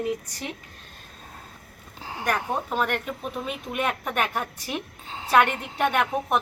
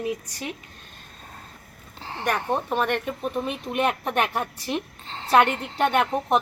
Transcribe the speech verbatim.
নিচ্ছি। দেখো তোমাদেরকে প্রথমেই তুলে একটা দেখাচ্ছি, চারিদিকটা দেখো কত